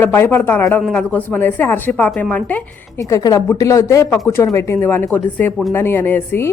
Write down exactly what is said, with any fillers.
భయపడతాడు అందుకోసం అనేసి హర్షి పాప ఏమంటే ఇంకా ఇక్కడ బుట్టిలో అయితే కూర్చొని పెట్టింది వాడిని కొద్దిసేపు ఉండని అనేసి.